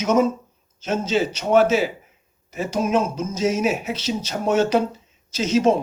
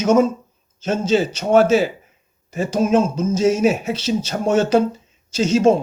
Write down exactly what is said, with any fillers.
지금은 현재 청와대 대통령 문재인의 핵심 참모였던 제희봉